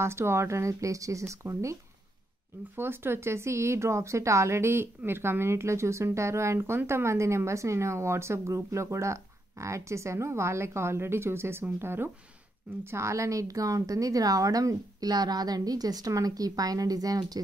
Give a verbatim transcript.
Last order అనేది place చేసేసుకోండి. First వచ్చేసి ఈ డ్రాప్ సెట్ ఆల్రెడీ మీరు కమ్యూనిటీలో చూసుంటారు అండ్ కొంతమంది నెంబర్స్ నేను వాట్సాప్ గ్రూప్లో కూడా యాడ్ చేశాను, వాళ్ళకి ఆల్రెడీ చూసేసి ఉంటారు. చాలా నీట్గా ఉంటుంది. ఇది రావడం ఇలా రాదండి, జస్ట్ మనకి పైన డిజైన్ వచ్చేసి